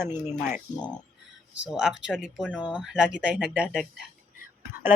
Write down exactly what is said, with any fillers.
mini mart mo. So actually po no, lagi tayong nagdadagdag.